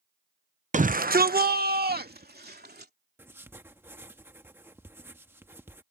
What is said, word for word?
Come on!